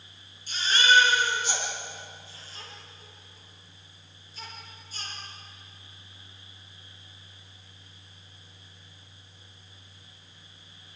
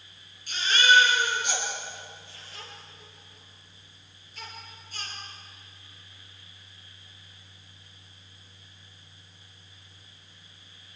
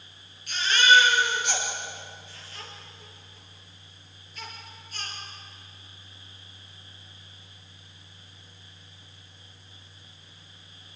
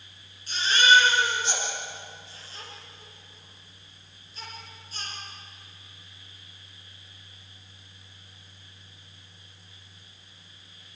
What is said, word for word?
(no speech)